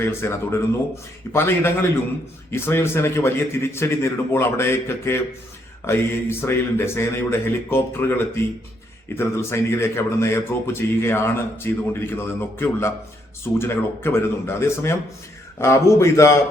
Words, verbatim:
Israel സേന തുടരുന്നു. പലയിടങ്ങളിലും ഇസ്രായേൽ സേനയ്ക്ക് വലിയ തിരിച്ചടി നേരിടുമ്പോൾ അവിടേക്കൊക്കെ ഈ ഇസ്രായേലിന്റെ സേനയുടെ ഹെലികോപ്റ്ററുകൾ എത്തി ഇത്തരത്തിൽ സൈനികരെയൊക്കെ അവിടെ നിന്ന് എയർ ഡ്രോപ്പ് ചെയ്യുകയാണ് ചെയ്തുകൊണ്ടിരിക്കുന്നത് എന്നൊക്കെയുള്ള സൂചനകളൊക്കെ വരുന്നുണ്ട്. അതേസമയം അബൂ ഉബൈദ